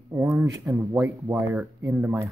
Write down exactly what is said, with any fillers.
orange and white wire into my